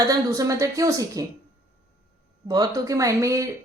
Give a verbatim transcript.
तूने दूसरा मेथड क्यों सीखी? बहुत तो कि माइंड में